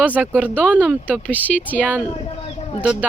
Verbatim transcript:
Хто за кордоном, то пишіть, я додам.